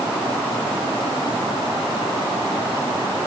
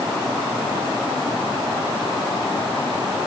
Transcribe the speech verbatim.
(no speech)